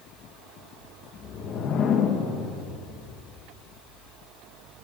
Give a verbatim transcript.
(no speech)